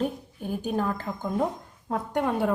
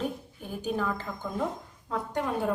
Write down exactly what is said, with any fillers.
ಈ ರೀತಿ ನಾಟ್ ಹಾಕ್ಕೊಂಡು ಮತ್ತೆ ಒಂದು